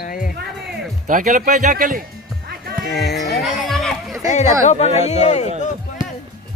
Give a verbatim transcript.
Sáquele pues, sáquele. Eh, eh, las dos van allí.